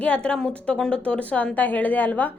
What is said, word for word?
ಹತ್ರ ಮುತ್ತು ತೊಗೊಂಡು ತೋರಿಸು ಅಂತ ಹೇಳಿದೆ ಅಲ್ವಾ.